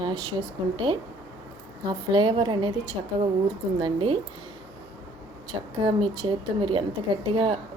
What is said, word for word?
Mash చేసుకుంటే ఆ flavour అనేది చక్కగా ఊరుతుందండి. చక్కగా మీ చేతితో మీరు ఎంత గట్టిగా